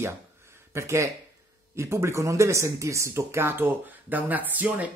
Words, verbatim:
perché il pubblico non deve sentirsi toccato da un'azione